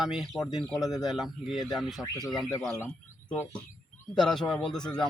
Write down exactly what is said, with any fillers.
আমি পরদিন কলেজে গেলাম, গিয়ে আমি সব কিছু জানতে পারলাম। তো তারা সবাই বলতেছে যে